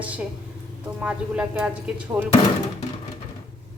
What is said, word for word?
আসে, তো মাছগুলোকে আজকে ঝোল করবো।